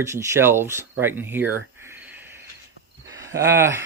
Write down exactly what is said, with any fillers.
and shelves right in here. Uh,